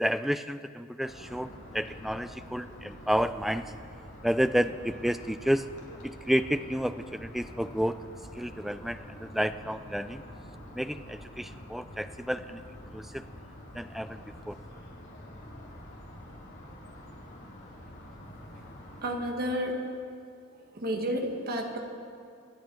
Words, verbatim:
The evolution of the computers showed that technology could empower minds rather than replace teachers. It created new opportunities for growth, skill development, and lifelong learning, making education more flexible and inclusive than ever before. Another major impact